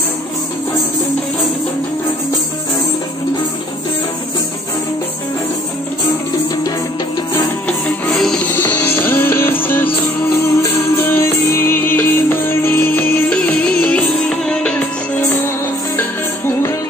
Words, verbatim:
(no speech)